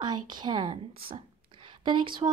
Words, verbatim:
I can't. The next one.